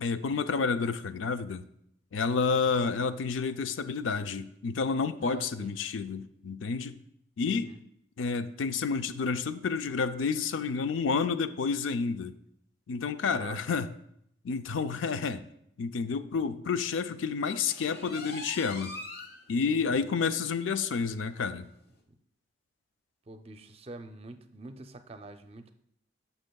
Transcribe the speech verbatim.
é, quando uma trabalhadora fica grávida, ela, ela tem direito à estabilidade. Então, ela não pode ser demitida, entende? E é, tem que ser mantida durante todo o período de gravidez e, se eu não me engano, um ano depois ainda. Então, cara, então é, entendeu? Pro, pro chefe, o que ele mais quer é poder demitir ela. E aí começam as humilhações, né, cara? Pô, bicho, isso é muito, muita sacanagem, muito.